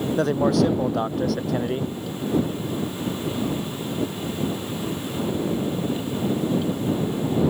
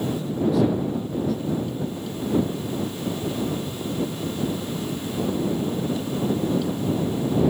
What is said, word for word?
Nothing more simple, Doctor, said Kennedy.